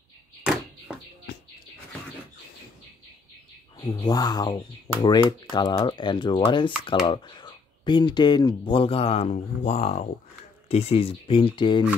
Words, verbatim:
Wow, red color and orange color. Bin ten ball gun. Wow, this is bin ten